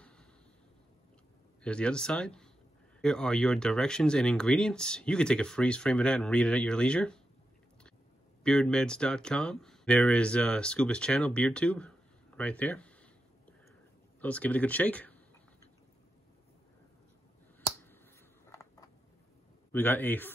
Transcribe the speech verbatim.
Here's the other side. Here are your directions and ingredients. You can take a freeze frame of that and read it at your leisure. beard meds dot com. There is uh, Scuba's channel, BeardTube, right there. So let's give it a good shake. We got a